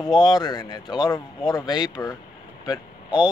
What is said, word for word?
water in it, a lot of water vapor, but all